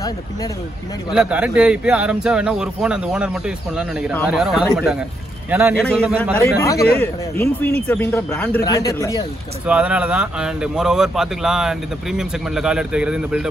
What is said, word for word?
இந்த பின்னாடி பின்னாடி இல்ல கரெக்ட் இப்பயே ஆரம்பிச்சா வேணா ஒரு போன் அந்த ஓனர் மட்டும் யூஸ் பண்ணலாம்னு நினைக்கிறேன். வேற யாரும் வாங்க மாட்டாங்க. ஏன்னா நீ சொல்ற மாதிரி நிறைய பேருக்கு இன்ஃபினிக்ஸ் அப்படிங்கற பிராண்ட் இருக்கே தெரியாது. சோ அதனால தான். அண்ட் மோர் ஓவர் பாத்துக்கலாம். அண்ட் இந்த பிரீமியம் செக்மெண்ட்ல கால் எடுத்து வைக்கிறது இந்த பில்ட்